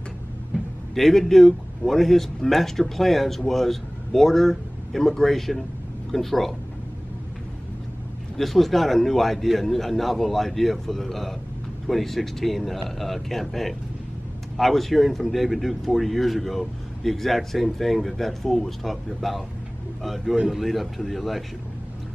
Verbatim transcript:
David Duke, one of his master plans was border immigration control. This was not a new idea, a novel idea for the uh, twenty sixteen uh, uh, campaign. I was hearing from David Duke forty years ago the exact same thing that that fool was talking about uh, during the lead up to the election.